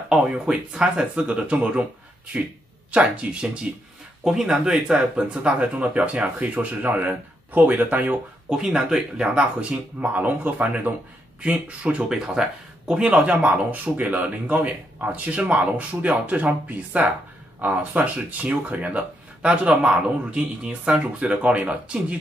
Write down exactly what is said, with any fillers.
奥运会参赛资格的争夺中去占据先机。国乒男队在本次大赛中的表现啊，可以说是让人颇为的担忧。国乒男队两大核心马龙和樊振东均输球被淘汰。国乒老将马龙输给了林高远啊，其实马龙输掉这场比赛啊啊算是情有可原的。大家知道马龙如今已经三十五岁的高龄了，晋级